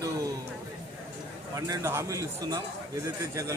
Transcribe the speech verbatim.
పన్నెండు హామీలు ఇస్తున్నాం ఏదైతే జగన్